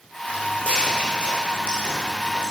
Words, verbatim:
(no speech)